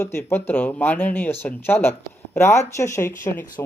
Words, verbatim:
ते पत्र माननीय संचालक राज्य शैक्षणिक